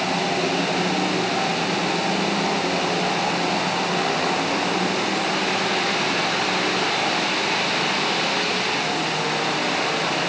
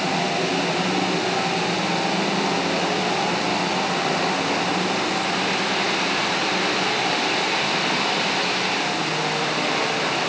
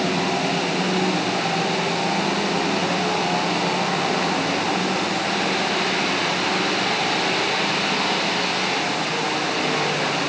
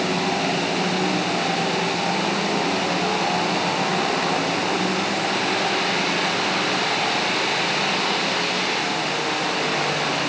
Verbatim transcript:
(no speech)